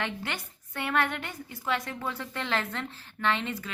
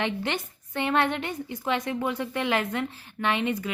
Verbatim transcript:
Like this, same as it is. इसको ऐसे भी बोल सकते हैं less than nine is greater